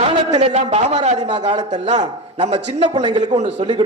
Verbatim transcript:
காலத்துல எல்லாம் பாமராதிமா காலத்தெல்லாம் நம்ம சின்ன பிள்ளைங்களுக்கு ஒண்ணு சொல்லி